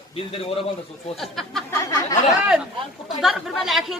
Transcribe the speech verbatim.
Bildirin oraya bana da soğuk. Dur berbele akil.